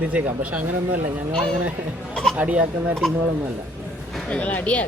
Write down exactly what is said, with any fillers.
പക്ഷെ അങ്ങനൊന്നുമല്ല, ഞങ്ങൾ അങ്ങനെ അടിയാക്കുന്ന ടീമുകളൊന്നുമല്ല.